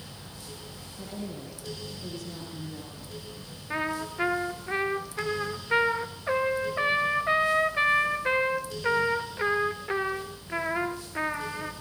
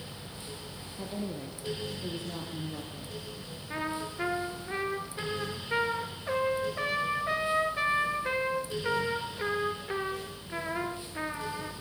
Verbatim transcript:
But anyway, it was not in love.